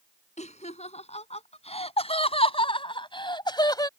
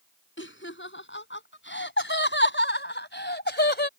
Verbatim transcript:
(no speech)